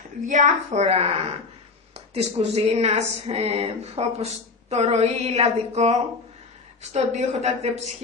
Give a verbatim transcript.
διάφορα της κουζίνας, ε, όπως το ροή λαδικό, στον τοίχο τα τεψιά.